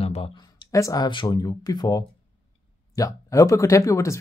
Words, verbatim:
number, as I have shown you before. Yeah, I hope I could help you with this